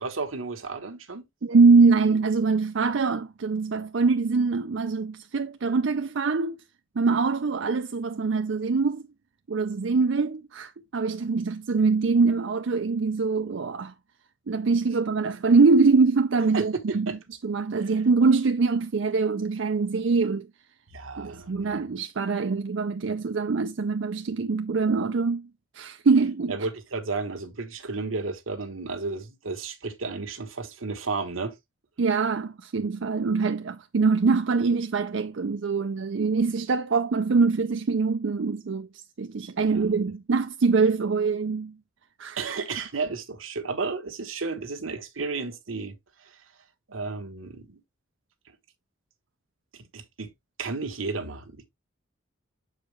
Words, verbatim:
Warst du auch in den U S A dann schon? Hm, nein, also mein Vater und dann zwei Freunde, die sind mal so 'n Trip da runtergefahren mit'm Auto, alles so, was man halt so sehen muss oder so sehen will. Aber ich dann gedacht so mit denen im Auto irgendwie so: „Boah." Und da bin ich lieber bei meiner Freundin geblieben und habe da mit denen gemacht. Also, die hatten 'n Grundstück, ne, und Pferde und so 'n kleinen See und und das Ja. ich war da irgendwie lieber mit der zusammen als da mit meinem stickigen Bruder im Auto. Ja, wollte ich grad sagen, also British Columbia, das wäre dann also das das spricht ja eigentlich schon fast für 'ne Farm, ne? Ja, auf jeden Fall. Und halt auch genau, die Nachbarn ewig weit weg und so. Und dann in die nächste Stadt braucht man fünfundvierzig Minuten und so. Das ist richtig Ja. einöde. Nachts die Wölfe heulen. Ja, das ist doch schön. Aber es ist schön. Es ist 'ne Experience, die, ähm die die die kann nicht jeder machen. Die